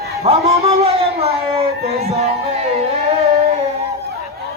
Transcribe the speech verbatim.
Mama, mama, mama,